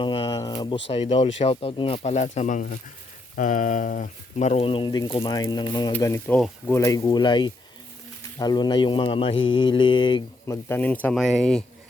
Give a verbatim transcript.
mga boss idol, shoutout nga pala sa mga uh, marunong din kumain ng mga ganito gulay-gulay, lalo na yung mga mahihilig magtanim sa may